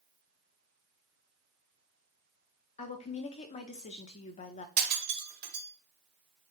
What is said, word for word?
I will communicate my decision to you by letter.